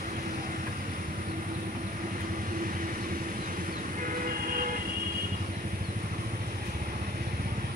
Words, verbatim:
(no speech)